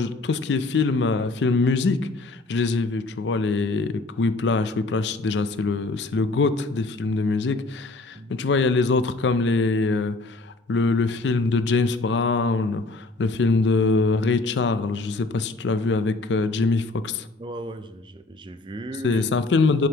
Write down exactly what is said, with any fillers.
Tout ce qui est film, euh, film musique, je les ai vus, tu vois, les Whiplash. Whiplash, déjà, c'est le, c'est le GOAT des films de musique. Mais tu vois, il y a les autres comme les, euh, le, le film de James Brown, le film de Ray Charles, je sais pas si tu l'as vu avec euh, Jamie Foxx. Ouais, ouais, j'ai j'ai- j'ai vu. C'est, c'est un film de